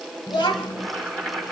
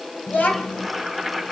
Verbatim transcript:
Yeah.